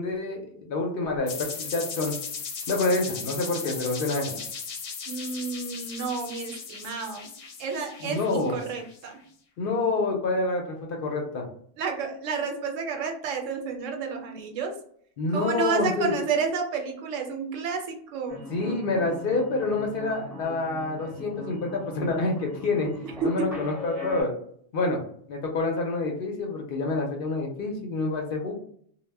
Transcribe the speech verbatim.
De la última, la de Percy Jackson. No con esa, no sé por qué, pero suena esa. Mm, no, mi estimado. Esa es no. incorrecta. No, ¿cuál es la respuesta correcta? La, la respuesta correcta es El Señor de los Anillos. No. ¿Cómo no vas a conocer esa película? Es un clásico. Sí, me la sé, pero no me sé la, la doscientos cincuenta personajes que tiene. No me los conozco a todos. Bueno, me tocó lanzar un edificio porque ya me lancé ya un edificio y no me parece uh,